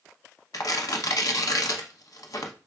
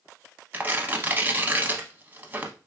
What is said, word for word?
(no speech)